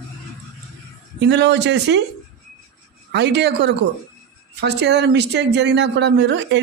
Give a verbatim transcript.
ఇందులో వచ్చేసి ఐటీఐ కొరకు ఫస్ట్ ఏదైనా మిస్టేక్ జరిగినా కూడా మీరు